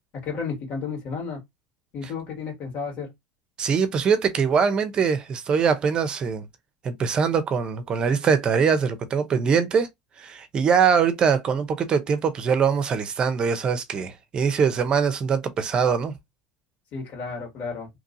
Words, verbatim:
acá planificando mi semana. ¿Y tú qué tienes pensado hacer? Sí, pues fíjate que igualmente estoy apenas eh, empezando con, con la lista de tareas de lo que tengo pendiente y ya ahorita con un poquito de tiempo pues ya lo vamos alistando, ya sabes que inicio de semana es un tanto pesado, ¿no? Sí, claro, claro.